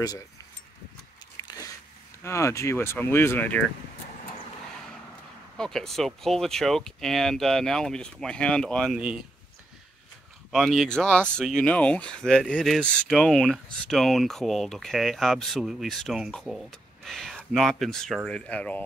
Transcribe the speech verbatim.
Where is it? Oh, gee whiz, I'm losing it here. Okay, so pull the choke, and uh, now let me just put my hand on the on the exhaust so you know that it is stone, stone cold, okay? Absolutely stone cold. Not been started at all.